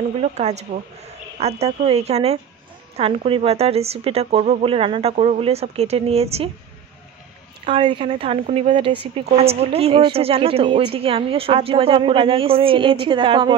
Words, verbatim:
গুলো কাচবো। আর দেখো এইখানে থানকুনি পাতার রেসিপিটা করব বলে রান্নাটা করব বলে সব কেটে নিয়েছি। আর এখানে থানকুনি পাতার রেসিপি করব বলে কি হয়েছে জানো তো, ওইদিকে আমিও সবজি বাজার করে নিয়ে এসেছি, এদিকে দেখো আমি